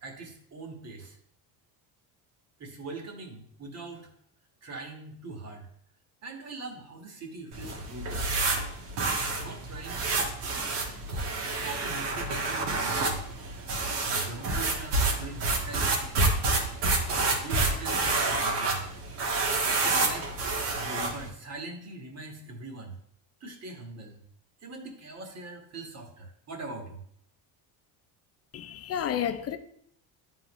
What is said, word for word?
at its own pace. It's welcoming without trying too hard. And I love how the city feels rooted. It's not trying to silently reminds everyone to stay humble. Even the chaos here feels softer. What about you? Yeah, I agree.